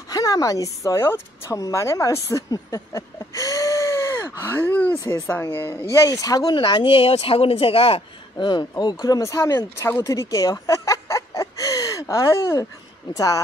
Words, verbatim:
하나만 있어요? 천만의 말씀. 아유 세상에. 이 아이 자구는 아니에요. 자구는 제가 어, 어 그러면 사면 자구 드릴게요. 아유 자